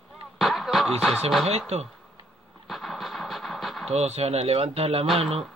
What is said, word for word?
Y si hacemos esto, todos se van a levantar la mano